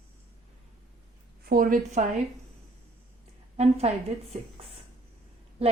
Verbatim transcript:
four with five and five with six.